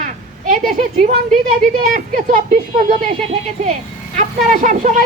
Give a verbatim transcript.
এ দেশে জীবন দিতে দিতে আজকে চব্বিশ পর্যন্ত এসে ঠেকেছে। আপনারা সবসময়